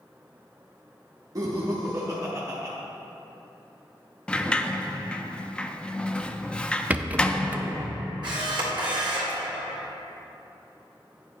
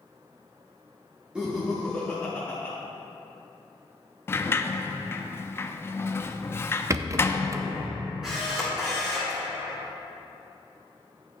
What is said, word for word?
(no speech)